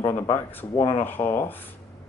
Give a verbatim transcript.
on the back, so one and a half